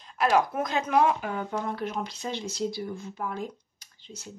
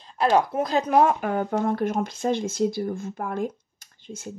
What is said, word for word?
Alors concrètement, euh, pendant que je remplis ça, je vais essayer de vous parler. Je vais essayer